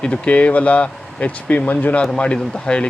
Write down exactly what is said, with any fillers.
ಇದು ಕೇವಲ H P Manjunath ಮಾಡಿದಂತಹ ಹೇಳಿಕೆ.